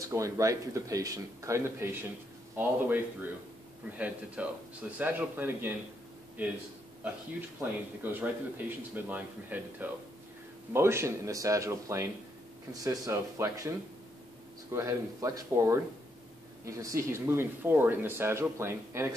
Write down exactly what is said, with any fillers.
going right through the patient, cutting the patient all the way through from head to toe. So the sagittal plane, again, is a huge plane that goes right through the patient's midline from head to toe. Motion in the sagittal plane consists of flexion. So go ahead and flex forward. You can see he's moving forward in the sagittal plane, and